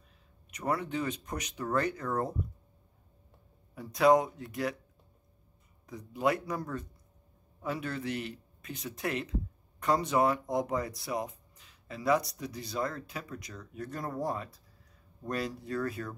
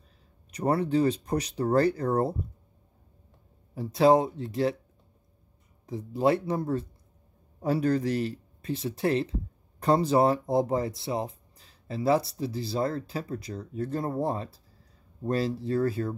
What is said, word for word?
What you want to do is push the right arrow until you get the light number under the piece of tape comes on all by itself, and that's the desired temperature you're going to want when you're here